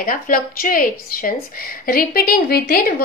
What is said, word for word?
fluctuations repeating with in